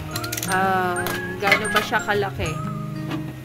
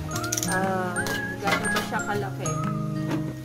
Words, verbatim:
uh, gaano ba siya kalaki.